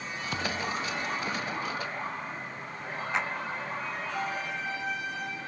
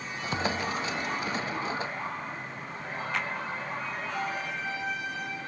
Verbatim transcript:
(no speech)